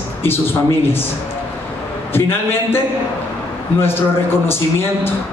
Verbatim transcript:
y sus familias. Finalmente, nuestro reconocimiento